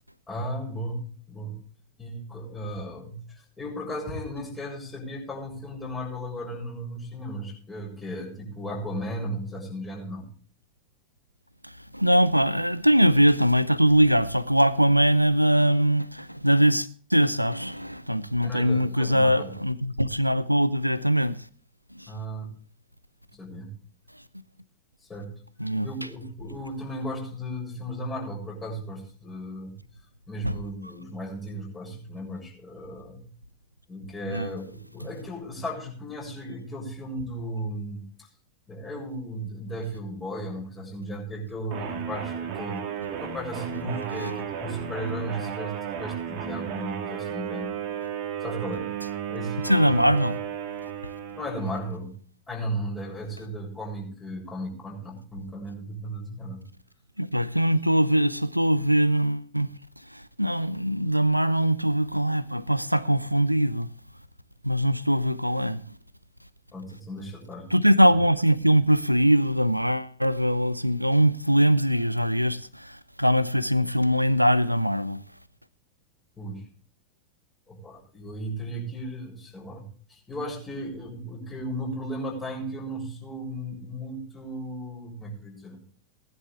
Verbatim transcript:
Ah, boa, boa. E, co- ah, eu por acaso nem, nem sequer sabia que estava um filme da Marvel agora no- nos cinemas, que, que é tipo Aquaman, uma coisa assim do género, não? Não, pá, tem a ver também, está tudo ligado. Só que o Aquaman é da, da D C, sabes? Portanto, não Não é da, tem não é da coisa Marvel. relacionada com ele diretamente. Ah, não sabia. Certo. Yeah. Eu, eu- eu também gosto de, de filmes da Marvel, por acaso gosto de mesmo os os mais antigos, os clássicos, né? Mas ah, que é aquilo, sabes, conheces aquele filme do é o Devil Boy, ou uma coisa assim do género, que é aquele rapaz, aquele, um rapaz assim novo que é, que é tipo um super-herói, mas se veste, veste de diabo, uma coisa assim do género. Sabes qual é? Esse? Isso é da Marvel. Não é da Marvel? Ai não, não deve, é de ser da Comic, Comic Con, não, Comic Con é da banda desenhada. Pá, que eu não estou a ver, só estou a ver. hum, Não, da Marvel não estou a ver qual é, pá. Posso estar confundido, mas não estou a ver qual é. Pronto, então deixa estar. Tu tens algum assim, filme preferido da Marvel? Assim, ou um que te lembres e digas, olha, este realmente foi assim, um filme lendário da Marvel. Ui. Opa, eu aí teria que ir, sei lá. Eu acho que, que o meu problema está em que eu não sou muito. Como é que eu ia dizer?